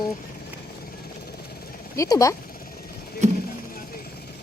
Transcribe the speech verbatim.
Dito ba?